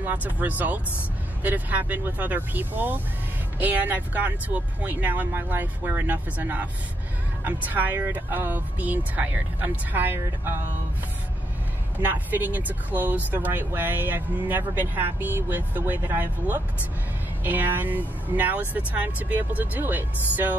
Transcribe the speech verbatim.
lots of results that have happened with other people, and I've gotten to a point now in my life where enough is enough. I'm tired of being tired. I'm tired of not fitting into clothes the right way. I've never been happy with the way that I've looked, and now is the time to be able to do it. So